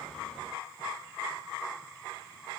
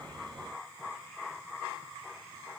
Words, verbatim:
(no speech)